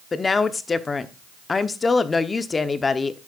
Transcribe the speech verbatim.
But now it's different. I'm still of no use to anybody.